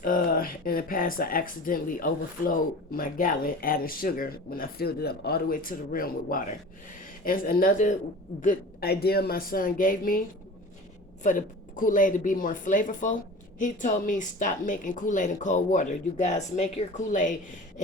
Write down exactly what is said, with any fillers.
Uh, in the past, I accidentally overflowed my gallon, adding sugar when I filled it up all the way to the rim with water. And another good idea my son gave me for the Kool-Aid to be more flavorful, he told me stop making Kool-Aid in cold water. You guys make your Kool-Aid